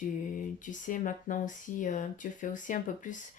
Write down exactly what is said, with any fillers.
tu, tu sais maintenant aussi, euh, tu fais aussi un peu plus